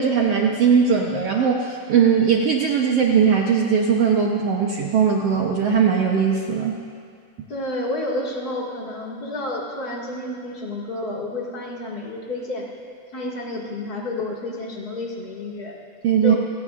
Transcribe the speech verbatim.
就还蛮精准的，然后，嗯，也可以借助这些平台，就是接触更多不同曲风的歌，我觉得还蛮有意思的。对，我有的时候可能不知道突然今天听什么歌了，我会翻一下每日推荐，看一下那个平台会给我推荐什么类型的音乐。对对。就